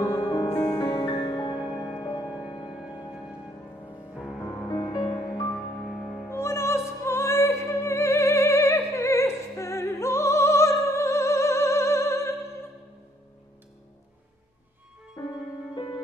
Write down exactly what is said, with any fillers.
(no speech)